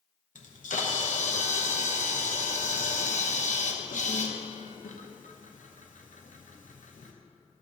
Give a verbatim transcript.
(no speech)